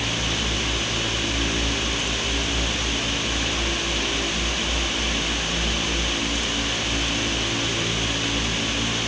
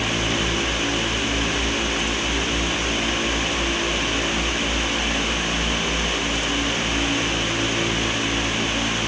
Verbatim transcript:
(no speech)